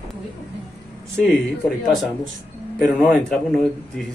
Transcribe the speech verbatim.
Sí, por ahí pasamos, pero no, entramos, no,